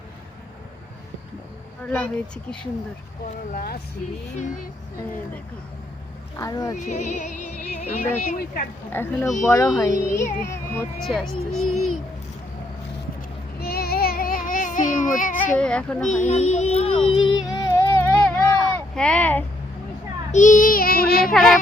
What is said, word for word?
করলা হয়েছে কি সুন্দর করলা দেখো আরো আছে আমরা এখনো বড় হয়নি হচ্ছে আস্তে আস্তে সিম হচ্ছে এখনো হয়নি হ্যাঁ ফুলে খারাপ